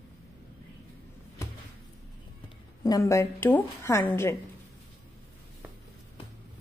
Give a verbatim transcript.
Number two hundred.